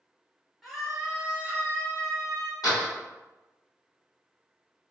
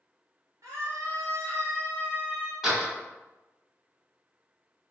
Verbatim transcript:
(no speech)